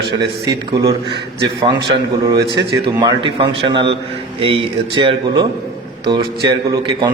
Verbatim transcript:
আসলে সিটগুলোর যে ফাংশনগুলো রয়েছে, যেহেতু মাল্টি ফাংশনাল এই চেয়ারগুলো, তো চেয়ারগুলোকে